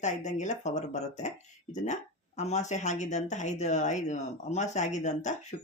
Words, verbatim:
ತಿರುಗ್ತಾ ಇದ್ದಂಗೆಲ್ಲ ಪವರ್ ಬರುತ್ತೆ. ಇದನ್ನು ಅಮಾವಾಸ್ಯೆ ಆಗಿದ್ದಂಥ ಐದು ಐದು ಅಮಾವಾಸ್ಯೆ ಆಗಿದ್ದಂಥ ಶುಕ್ರ